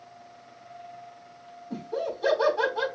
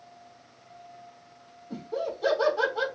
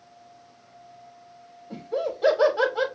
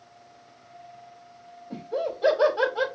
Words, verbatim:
(no speech)